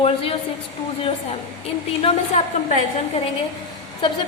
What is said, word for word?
Four zero six to zero seven, इन तीनों में से आप कंपैरिजन करेंगे। सबसे